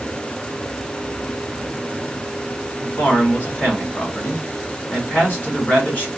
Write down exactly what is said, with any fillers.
The farm was a family property and passed to the Ravitch